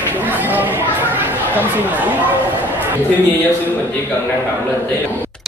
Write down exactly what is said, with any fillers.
Trong suy nghĩ. Thiếu nhi giáo sư mình chỉ cần năng động lên tí.